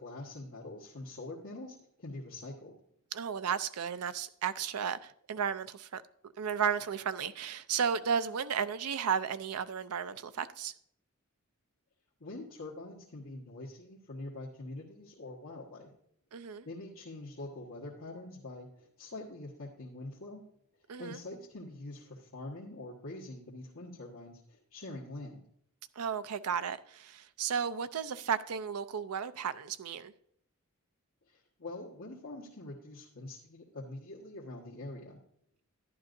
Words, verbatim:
Glass and metals from solar panels can be recycled. Oh, well, that's good, and that's extra environmental friend environmentally friendly. So, does wind energy have any other environmental effects? Wind turbines can be noisy for nearby communities or wildlife. Mm-hmm. They may change local weather patterns by slightly affecting wind flow, and Mm-hmm. sites can be used for farming or grazing beneath wind turbines, sharing land. Oh, okay, got it. So, what does affecting local weather patterns mean? Well, wind farms can reduce wind speed immediately around the area.